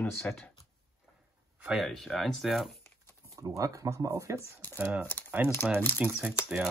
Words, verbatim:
Schönes Set. Feiere ich. Eins der Glurak machen wir auf jetzt. Äh, eines meiner Lieblingssets der